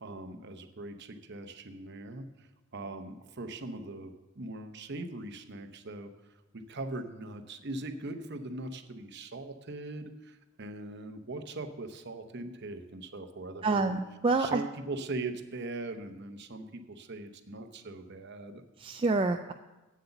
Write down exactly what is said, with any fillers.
um, as a great suggestion there. Um, for some of the more savory snacks, though, we covered nuts. Is it good for the nuts to be salted? And what's up with salt intake and so forth? I've heard Um, well, I some people say it's bad, and then some people say it's not so bad. sure.